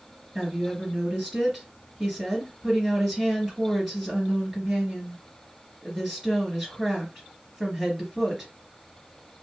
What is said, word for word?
"Have you ever noticed it?" he said, putting out his hand towards his unknown companion. "This stone is cracked from head to foot."